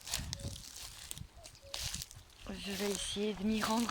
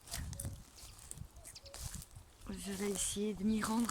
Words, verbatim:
Je vais essayer de m'y rendre.